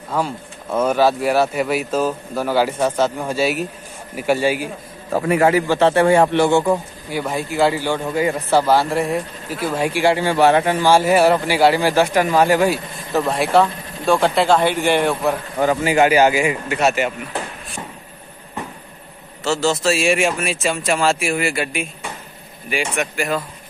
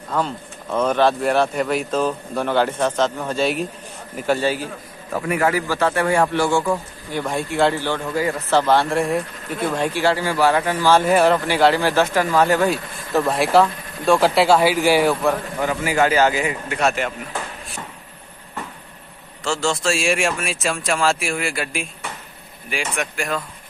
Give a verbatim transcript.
हम और रात बेरात है भाई, तो दोनों गाड़ी साथ साथ में हो जाएगी, निकल जाएगी। तो अपनी गाड़ी बताते हैं भाई आप लोगों को। ये भाई की गाड़ी लोड हो गई, रस्सा बांध रहे हैं क्योंकि भाई की गाड़ी में बारह टन माल है और अपनी गाड़ी में दस टन माल है भाई। तो भाई का दो कट्टे का हाइट गए है ऊपर और अपनी गाड़ी आगे है, दिखाते हैं अपना। तो दोस्तों ये रही अपनी चमचमाती हुई गड्डी, देख सकते हो